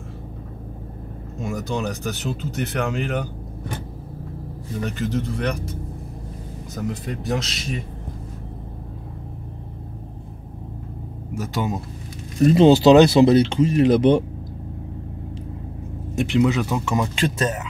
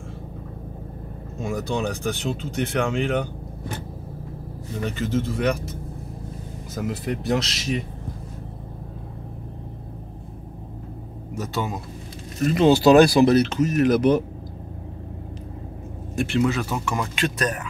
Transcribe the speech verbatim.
On attend à la station, tout est fermé là. Il n'y en a que deux d'ouvertes. Ça me fait bien chier d'attendre. Lui pendant ce temps là il s'en bat les couilles, il est là-bas. Et puis moi j'attends comme un cutter.